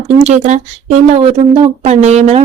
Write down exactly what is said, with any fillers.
அப்படின்னு கேக்குறேன். இல்ல ஒரு ரூம் தான் புக் பண்ணேன், என் மேல